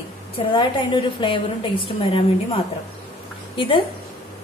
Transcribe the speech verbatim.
ചെറുതായിട്ട് അതിന്റെ ഒരു ഫ്ലേവറും ടേസ്റ്റും വരാൻ വേണ്ടി മാത്രം. ഇത്